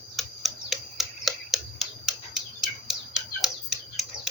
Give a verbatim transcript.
(no speech)